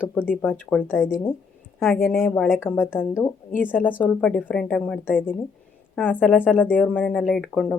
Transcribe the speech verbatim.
ತುಪ್ಪದ ದೀಪ ಹಚ್ಕೊಳ್ತಾ ಇದ್ದೀನಿ. ಹಾಗೆಯೇ ಬಾಳೆಕಂಬ ತಂದು ಈ ಸಲ ಸ್ವಲ್ಪ ಡಿಫ್ರೆಂಟಾಗಿ ಮಾಡ್ತಾಯಿದ್ದೀನಿ. ಸಲ ಸಲ ದೇವ್ರ ಮನೆಯಲ್ಲೆಲ್ಲ ಇಟ್ಕೊಂಡು